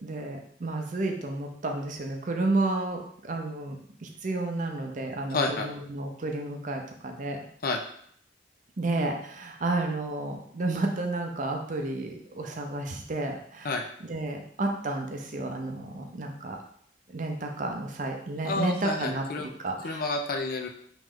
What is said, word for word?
で、まずいと思ったんですよね。車、あの、必要なので、あの、子はいはい。供の送り迎えとかで。はい。で、あの、で、またなんかアプリを探して、はい。で、あったんですよ。あの、なんか、レンタカーのサイレああ、ンレンタはいはい。カーのアプくるリが。車が借りれる